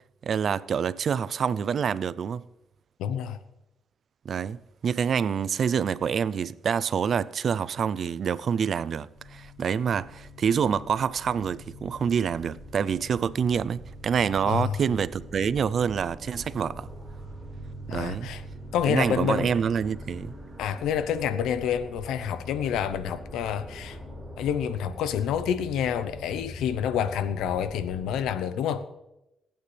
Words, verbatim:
Là kiểu là chưa học xong thì vẫn làm được đúng không? Đúng rồi. Đấy, như cái ngành xây dựng này của em thì đa số là chưa học xong thì đều không đi làm được. Đấy mà thí dụ mà có học xong rồi thì cũng không đi làm được tại vì chưa có kinh nghiệm ấy. Cái này nó Ờ, thiên về thực tế nhiều hơn là trên sách vở. à, Đấy, có cái nghĩa là ngành của bên bọn em bên nó là như thế. à có nghĩa là cái ngành bên em tụi em phải học giống như là mình học ờ, giống như mình học có sự nối tiếp với nhau để khi mà nó hoàn thành rồi thì mình mới làm được đúng không?